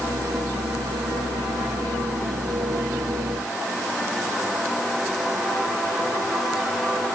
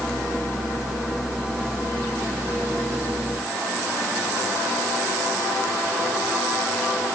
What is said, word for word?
(no speech)